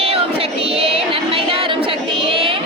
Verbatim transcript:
ஓம் சக்தியே நன்மை தரும் சக்தியே